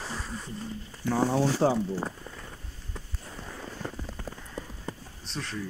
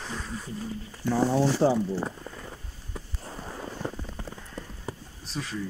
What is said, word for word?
Ну, она вон там была. Слушай,